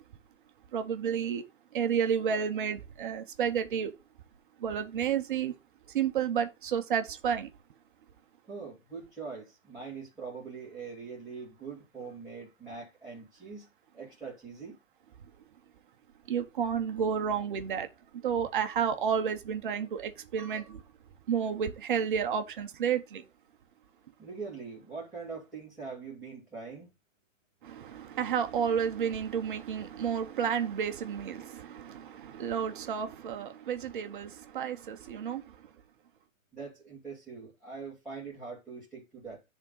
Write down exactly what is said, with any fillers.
Probably a really well made uh, spaghetti bolognese, simple but so satisfying. Oh, good choice. Mine is probably a really good homemade mac and cheese, extra cheesy. You can't go wrong with that. Though I have always been trying to experiment more with healthier options lately. Really, what kind of things have you been trying? I have always been into making more plant based meals. Loads of uh, vegetables, spices, you know. That's impressive. I find it hard to stick to that.